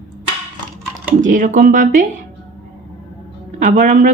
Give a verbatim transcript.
যে এরকম ভাবে আবার আমরা